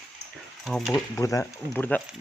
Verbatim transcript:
bu burada burada